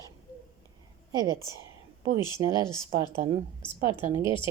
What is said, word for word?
Evet, bu vişneler Isparta'nın. Isparta'nın gerçek